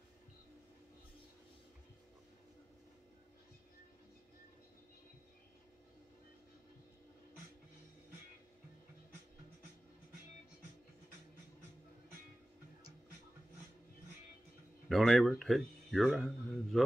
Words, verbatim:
Don't ever take your eyes off